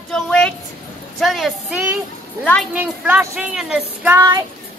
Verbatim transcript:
Do it till you see lightning flashing in the sky.